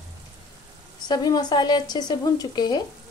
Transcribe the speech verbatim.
सभी मसाले अच्छे से भुन चुके हैं।